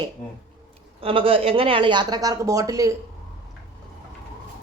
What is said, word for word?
നമുക്ക് എങ്ങനെയാണ് യാത്രക്കാർക്ക് ബോട്ടിൽ